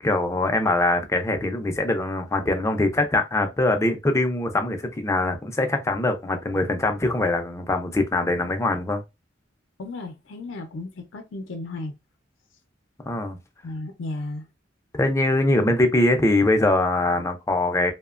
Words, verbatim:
Kiểu em bảo là cái thẻ tín dụng thì sẽ được hoàn tiền không, thì chắc chắn à, tức là đi cứ đi mua sắm ở cái siêu thị nào là cũng sẽ chắc chắn được hoàn tiền mười phần trăm, chứ không phải là vào một dịp nào đấy là mới hoàn, đúng không? Đúng rồi, tháng nào cũng sẽ có chương trình hoàn. Ờ. À, dạ. Thế như như ở bên vê pê ấy thì bây giờ nó có cái